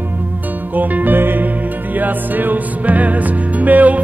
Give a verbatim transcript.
Com leite a seus pés, meu